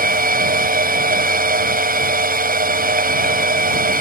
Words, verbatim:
(no speech)